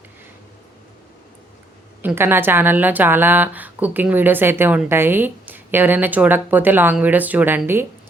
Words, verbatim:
ఇంకా నా ఛానల్లో చాలా కుకింగ్ వీడియోస్ అయితే ఉంటాయి, ఎవరైనా చూడకపోతే లాంగ్ వీడియోస్ చూడండి.